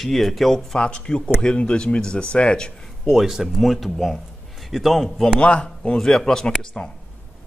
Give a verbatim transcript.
que é o fato que ocorreu em dois mil e dezessete. Pô, isso é muito bom. Então, vamos lá? Vamos ver a próxima questão.